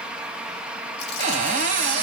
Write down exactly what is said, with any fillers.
(no speech)